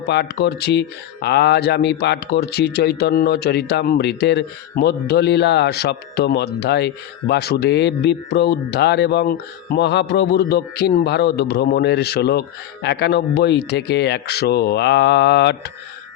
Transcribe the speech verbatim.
পাঠ করছি। আজ আমি পাঠ করছি চৈতন্য চরিতামৃতের মধ্যলীলা সপ্তম অধ্যায় বাসুদেব বিপ্র উদ্ধার এবং মহাপ্রভুর দক্ষিণ ভারত ভ্রমণের শ্লোক একানব্বই থেকে একশো আট।